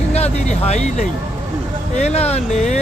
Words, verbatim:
ਸਿੰਘਾਂ ਦੀ ਰਿਹਾਈ ਲਈ ਇਹਨਾਂ ਨੇ